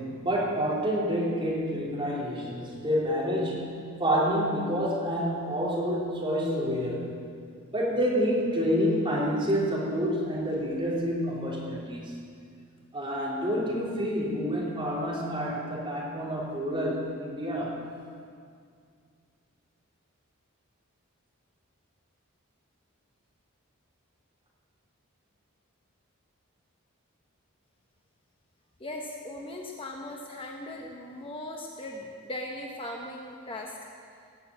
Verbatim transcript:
but often didn't get recognitions. They manage farming because an household choice together. But they need training, financial supports, and the leadership opportunities. And don't you feel women farmers are the backbone of rural India? Yes, women's farmers handle most daily farming tasks.